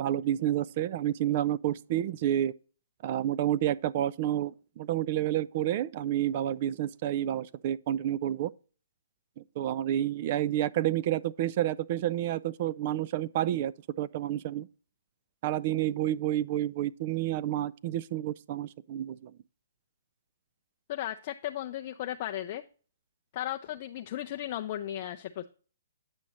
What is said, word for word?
ভালো বিজনেস আছে। আমি চিন্তা ভাবনা করছি যে আহ, মোটামুটি একটা পড়াশোনা মোটামুটি লেভেলের করে আমি বাবার বিজনেসটাই বাবার সাথে কন্টিনিউ করব। তো আমার এই এই যে একাডেমিকের এত প্রেশার এত প্রেশার নিয়ে এত ছোট মানুষ আমি পারি, এত ছোট একটা মানুষ আমি সারাদিন এই বই বই বই বই। তুমি আর মা কি যে শুরু করছো আমার সাথে আমি বুঝলাম না। তো রাত চারটে বন্ধু কি করে পারে রে? তারাও তো দিবি ঝুড়ি ঝুড়ি নম্বর নিয়ে আসে প্রত-